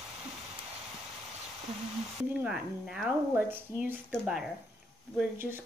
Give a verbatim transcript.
Moving on, now let's use the butter. We're just